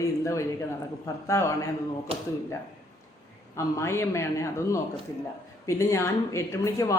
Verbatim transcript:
ഇന്ത വഴിയൊക്കെ നടക്കും. ഭർത്താവാണെങ്കിൽ അത് നോക്കത്തുമില്ല, അമ്മായിയമ്മയാണെങ്കിൽ അതും നോക്കത്തില്ല. പിന്നെ ഞാൻ എട്ട് മണിക്ക്